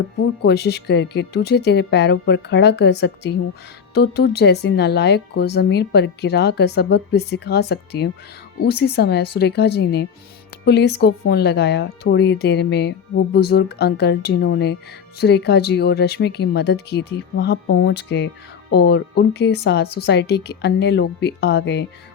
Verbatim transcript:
भरपूर कोशिश करके तुझे तेरे पैरों पर खड़ा कर सकती हूँ तो तुझ जैसी नालायक को ज़मीन पर गिरा कर सबक भी सिखा सकती हूँ। उसी समय सुरेखा जी ने पुलिस को फ़ोन लगाया। थोड़ी देर में वो बुज़ुर्ग अंकल जिन्होंने सुरेखा जी और रश्मि की मदद की थी वहाँ पहुँच गए और उनके साथ सोसाइटी के अन्य लोग भी आ गए।